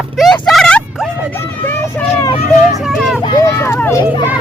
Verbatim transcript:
Be sharaf! Be sharaf! Be sharaf!